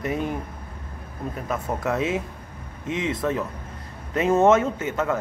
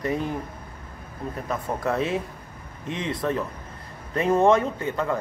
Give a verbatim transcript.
Tem... Vamos tentar focar aí. Isso aí, ó. Tem um O e um T, tá, galera?